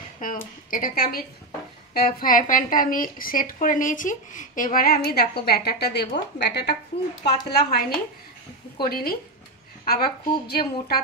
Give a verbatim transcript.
এটাকে আমি ফ্রাই প্যানটা আমি সেট করে নিয়েছি। এবারে আমি দেখো ব্যাটারটা দেব। ব্যাটারটা খুব পাতলা হয়নি করিনি, আবার খুব যে মোটা